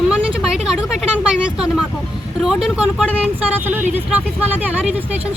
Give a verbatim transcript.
ఖమ్మం నుంచి బయటకు అడుగు పెట్టడానికి భయం వేస్తుంది మాకు. రోడ్డును కొనుక్కోవడం ఏంటి సార్? అసలు రిజిస్టర్ ఆఫీస్ వాళ్ళది ఎలా రిజిస్ట్రేషన్